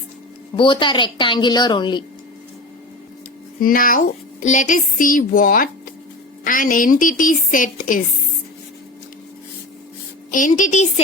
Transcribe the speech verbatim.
Both are rectangular only. Now let us see what an entity set is. Entity set